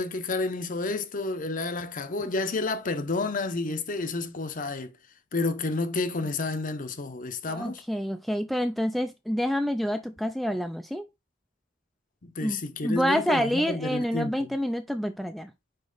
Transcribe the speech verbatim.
que Karen hizo esto, él la, la cagó, ya si él la perdona, si este, eso es cosa de él, pero que él no quede con esa venda en los ojos, Ok, ¿estamos? ok, pero entonces déjame yo a tu casa y hablamos, ¿sí? Pues si quieres Voy a ven, pero no me salir perder en el unos tiempo. veinte minutos, voy para allá.